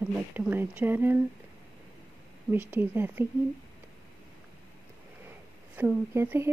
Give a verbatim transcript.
back to my channel Mishti ज़ैसीन। So so, कैसे हैं